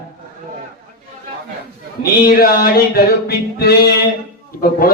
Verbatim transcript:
நீராடி தருப்பித்து இப்ப